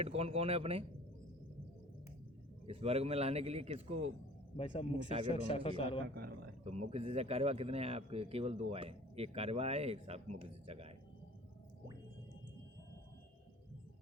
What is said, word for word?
कौन कौन है अपने इस वर्ग में लाने के लिए किसको भाई साहब मुख्य शिक्षक कार्यवाह। तो मुख्य शिक्षक कार्यवाह कितने हैं आपके? केवल दो आए, एक कार्यवाह है, एक साथ मुख्य शिक्षक आए।